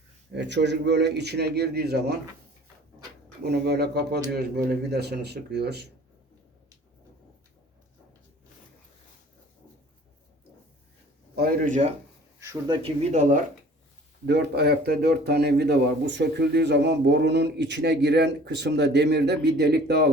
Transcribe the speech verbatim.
E, çocuk böyle içine girdiği zaman bunu böyle kapatıyoruz. Böyle vidasını sıkıyoruz. Ayrıca şuradaki vidalar dört ayakta dört tane vida var. Bu söküldüğü zaman borunun içine giren kısımda demirde bir delik daha var.